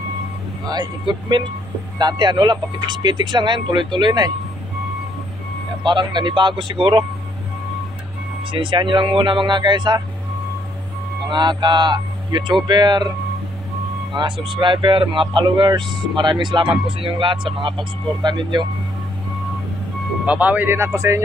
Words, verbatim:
uh, equipment. Dati ano lang, papitiks-petiks lang, ngayon tuloy-tuloy na eh. Kaya parang nanibago siguro. Sinsyahan nyo lang muna mga guys ha, mga ka-YouTuber, mga subscriber, mga followers. Maraming salamat po sa inyong lahat sa mga pagsuporta ninyo. Babawi din ako sa inyo.